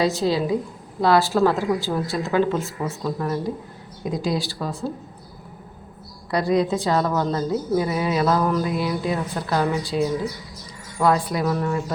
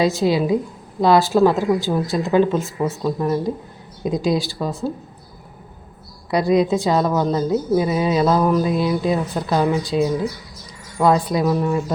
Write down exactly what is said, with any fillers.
Try చేయండి. లాస్ట్లో మాత్రం కొంచెం చింతపండు పులుసు పోసుకుంటున్నానండి, ఇది టేస్ట్ కోసం. కర్రీ అయితే చాలా బాగుందండి. మీరు ఎలా ఉంది ఏంటి ఒకసారి కామెంట్ చేయండి. వాయిస్లో ఏమన్నా